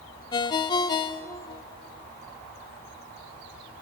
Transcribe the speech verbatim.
(no speech)